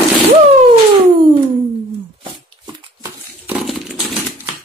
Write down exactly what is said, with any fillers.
Woo!